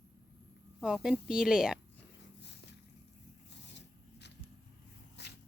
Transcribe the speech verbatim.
ออกเป็นปีแรก